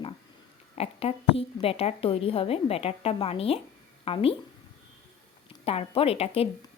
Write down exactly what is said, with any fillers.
না। একটা ঠিক ব্যাটার তৈরি হবে। ব্যাটারটা বানিয়ে আমি তারপর এটাকে